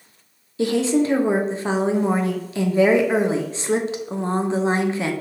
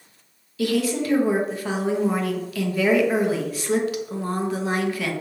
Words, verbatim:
He hastened to work the following morning and very early slipped along the line fence.